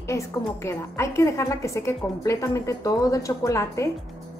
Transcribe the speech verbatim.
es como queda. Hay que dejarla que seque completamente todo el chocolate